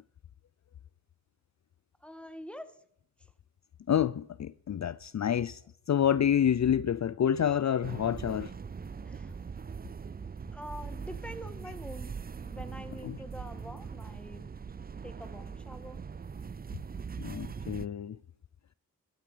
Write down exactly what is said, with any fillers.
Uh, yes. Oh, that's nice. So, what do you usually prefer, cold shower or hot shower? Uh, depend on my mood. When I'm into the warm, I take a warm shower. Okay.